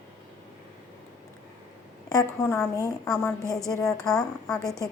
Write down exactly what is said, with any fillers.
এখন আমি আমার ভেজে রাখা আগে থেকে